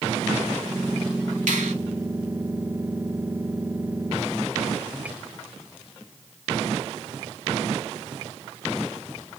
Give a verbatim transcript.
(no speech)